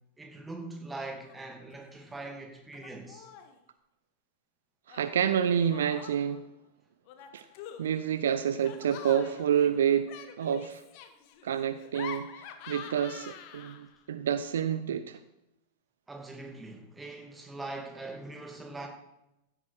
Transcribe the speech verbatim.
It looked like an electrifying experience. I can only imagine music as a, such a powerful way of connecting with us, doesn't it? Absolutely. It's like a universal language.